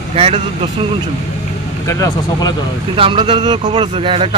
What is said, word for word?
গাড়িটা তো দর্শন করছেন, গাড়িটা আছে সকলে ধরা হয়েছে, কিন্তু আমরা তো খবর আছে গাড়িটা